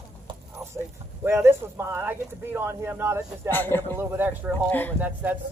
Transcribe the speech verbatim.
I'll say, well, this was mine. I get to beat on him, not just out here, but a little bit extra at home, and that's that's